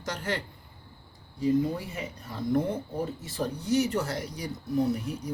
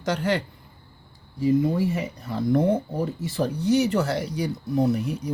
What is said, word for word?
उत्तर है ये नो ही है। हाँ नो और सॉरी ये जो है ये नो नहीं है,